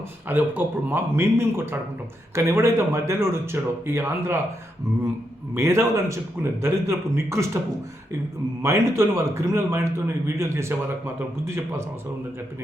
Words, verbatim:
అది ఒక్కొక్కప్పుడు మా మేము మేము కొట్లాడుకుంటాం. కానీ ఎవడైతే మధ్యలో వచ్చాడో ఈ ఆంధ్ర మేధావులని చెప్పుకునే దరిద్రపు నికృష్టపు మైండ్తోని వాళ్ళ క్రిమినల్ మైండ్తోని వీడియోలు చేసే వాళ్ళకి మాత్రం బుద్ధి చెప్పాల్సిన అవసరం ఉందని చెప్పి